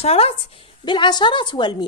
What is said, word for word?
بالعشرات والمئات.